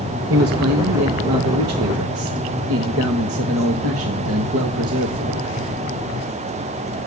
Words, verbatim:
He was plainly an Aboriginalist, in garments of an old-fashioned and well-preserved look.